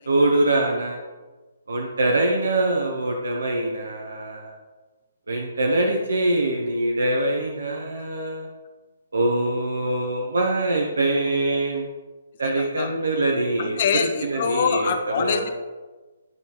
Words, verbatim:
తోడురానా ఒంటరైనా ఓటమైనా వెంట నడిచే నీడవైనా oh my friend నిజంగా. తల్లిదండ్రులని అంటే ఇప్పుడు మరిచినది ఆ ఎవ్వరా కాలేజీ